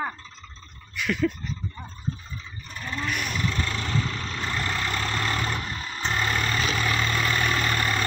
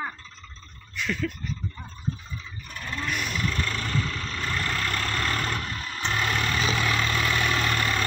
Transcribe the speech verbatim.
(no speech)